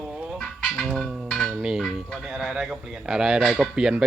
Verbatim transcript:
โอ้นี่ตัวนี้อะไรอะไรก็เปลี่ยนอะไรอะไรก็เปลี่ยนไป